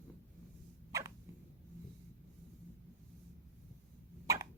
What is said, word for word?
(no speech)